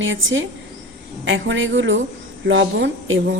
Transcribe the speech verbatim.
নিয়েছি। এখন এগুলো লবণ এবং